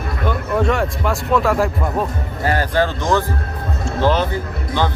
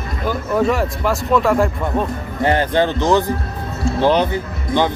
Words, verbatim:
Ô, ô Joelis, passa o contato aí, por favor. É zero doze, nove nove